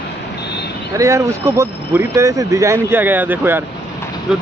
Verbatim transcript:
अरे यार उसको बहुत बुरी तरह से डिजाइन किया गया, देखो यार।